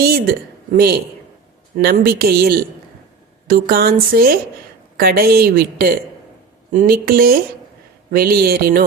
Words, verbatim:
ईद में நம்பிக்கையில் दुकान से கடையை விட்டு निकले வெளியேறினோம்.